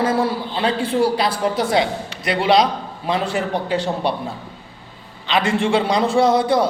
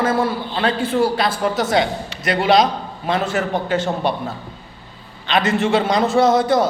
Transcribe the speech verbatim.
এমন অনেক কিছু কাজ করতেছে যেগুলা মানুষের পক্ষে সম্ভব না। আদিম যুগের মানুষরা হয়তো